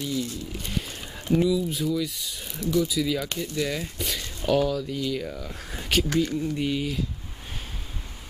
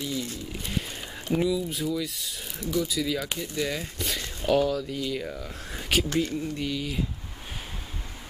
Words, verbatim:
The noobs always go to the arcade there, or the uh, keep beating the